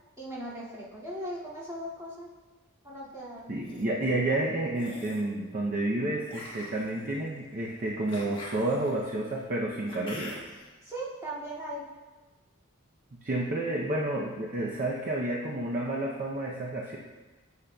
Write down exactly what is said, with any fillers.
Y menos refresco. Yo diría que con esas dos cosas uno queda. Sí, y, a- y allá en, en- en donde vives, este, también tienen este, como sodas o gaseosas, pero sin calorías. Sí, también hay. Siempre, bueno, eh, sabes que había como una mala fama de esas gaseosas.